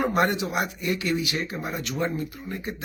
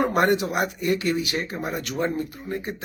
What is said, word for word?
મારે તો વાત એ કેવી છે કે મારા જુવાન મિત્રોને કે